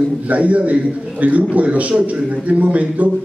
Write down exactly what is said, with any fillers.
La idea del, del grupo de los ocho en aquel momento